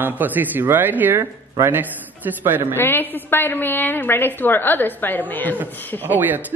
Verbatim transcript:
Um, put Cece right here, right next to Spider-Man. Right next to Spider-Man, right next to our other Spider-Man. Oh, we have two.